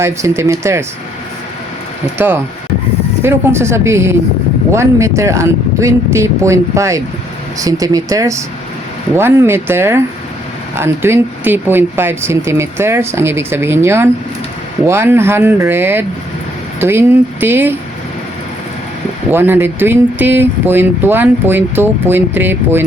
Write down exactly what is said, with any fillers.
five centimeters. Ito. Pero kung sasabihin, one meter and twenty point five centimeters, one meter and twenty point five centimeters, ang ibig sabihin yon, one hundred twenty point one point two point three point